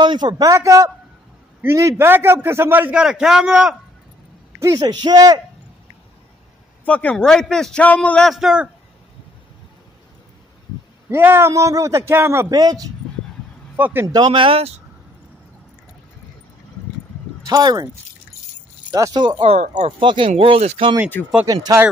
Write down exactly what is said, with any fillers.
Calling for backup? You need backup because somebody's got a camera? Piece of shit. Fucking rapist, child molester. Yeah, I'm over with the camera, bitch. Fucking dumbass. Tyrant. That's what our, our fucking world is coming to, fucking tyrant.